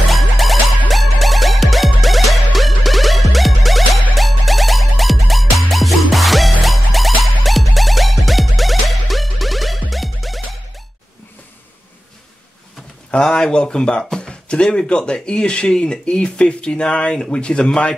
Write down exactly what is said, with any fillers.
Hi, welcome back. Today we've got the Eachine E fifty-nine, which is a micro